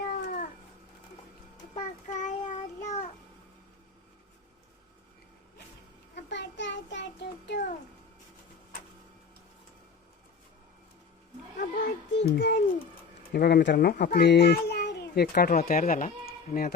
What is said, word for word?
Pakaiannya. Apa tata tutu? Apa chicken? हे बघा मित्रांनो आपली एक काठोळा तयार झाला आणि आता